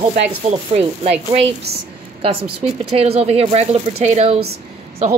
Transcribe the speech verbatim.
The whole bag is full of fruit, like grapes. Got some sweet potatoes over here, regular potatoes.